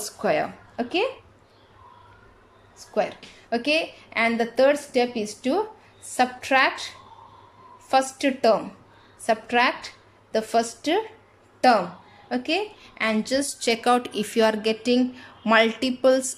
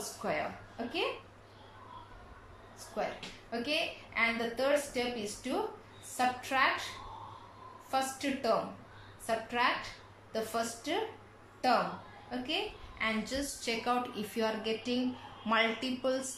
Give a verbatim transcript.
square. Okay, square. Okay, and the third step is to subtract first term. Subtract the first term. Okay, and just check out if you are getting multiples